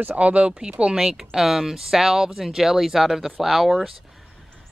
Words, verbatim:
Although people make um, salves and jellies out of the flowers,